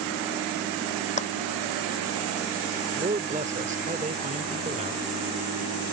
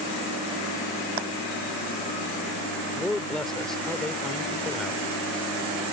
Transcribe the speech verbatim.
Lord bless us, how they find people out.